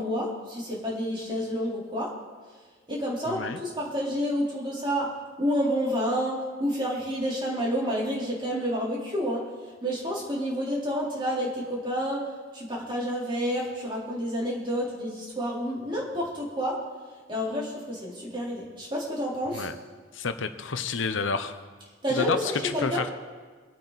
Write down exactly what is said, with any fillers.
bois, si ce n'est pas des chaises longues ou quoi. Et comme ça, on ouais. peut tous partager autour de ça, ou un bon vin, ou faire griller des chamallows, malgré que j'ai quand même le barbecue. Hein. Mais je pense qu'au niveau détente, là, avec tes copains, tu partages un verre, tu racontes des anecdotes, des histoires, ou n'importe quoi. Et en vrai, je trouve que c'est une super idée. Je sais pas ce que tu en penses. Ouais, ça peut être trop stylé, j'adore. J'adore parce que tu peux faire.